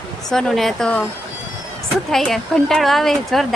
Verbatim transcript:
સોનું ને તો શું થાય કંટાળો આવે જોરદાર.